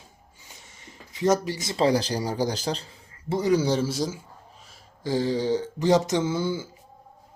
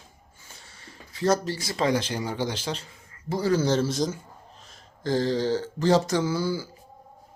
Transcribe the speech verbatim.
Fiyat bilgisi paylaşayım arkadaşlar. Bu ürünlerimizin e, bu yaptığımın